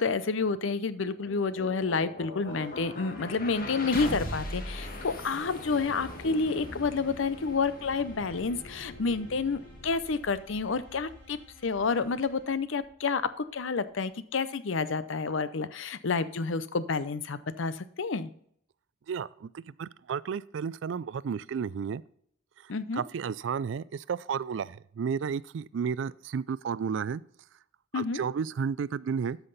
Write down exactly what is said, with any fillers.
तो ऐसे भी होते हैं कि बिल्कुल भी वो जो है लाइफ बिल्कुल मेंटेन मतलब मेंटेन नहीं कर पाते। तो आप जो है आपके लिए एक मतलब होता है ना कि वर्क लाइफ बैलेंस मेंटेन कैसे करते हैं और क्या टिप्स है और मतलब होता है ना कि आप क्या आपको क्या लगता है कि कैसे किया जाता है वर्क लाइफ जो है उसको बैलेंस आप बता सकते हैं? जी हाँ, देखिए वर्क वर्क लाइफ बैलेंस करना बहुत मुश्किल नहीं है, हम्म। काफ़ी आसान है। इसका फ़ॉर्मूला है, मेरा एक ही मेरा सिंपल फ़ॉर्मूला है। अब हम्म। चौबीस घंटे का दिन है,